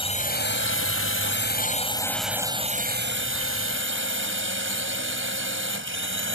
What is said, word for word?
(no speech)